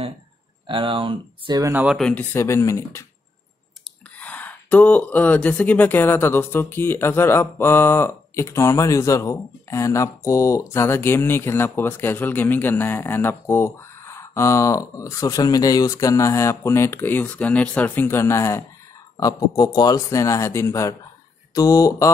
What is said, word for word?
Around seven hour twenty seven minute. तो जैसे कि मैं कह रहा था दोस्तों कि अगर आप एक नॉर्मल यूज़र हो एंड आपको ज़्यादा गेम नहीं खेलना, आपको बस कैजुअल गेमिंग करना है एंड आपको सोशल मीडिया यूज़ करना है, आपको नेट यूज़ नेट सर्फिंग करना है, आपको कॉल्स लेना है दिन भर, तो